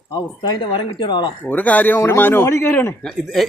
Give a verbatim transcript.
ആ ഉസ്താദിന്റെ വരം കിട്ടിയ ഒരാളാ. ഒരു കാര്യം